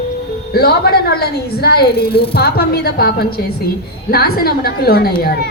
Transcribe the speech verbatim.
లోబడనొల్లని ఇజ్రాయేలీలు పాపం మీద పాపం చేసి నాశనమునకు లోనయ్యారు.